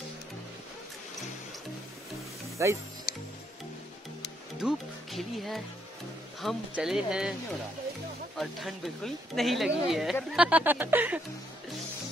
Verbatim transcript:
Guys धूप खिली है, हम चले हैं और ठंड बिल्कुल नहीं लगी है।